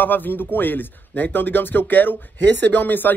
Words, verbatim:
estava vindo com eles, né? Então, digamos que eu quero receber uma mensagem